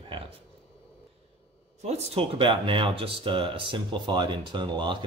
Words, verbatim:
have. So let's talk about now just a, a simplified internal architecture.